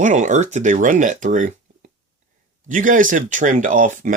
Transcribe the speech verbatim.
What on earth did they run that through? You guys have trimmed off